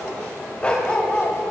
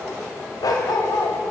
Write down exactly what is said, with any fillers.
(no speech)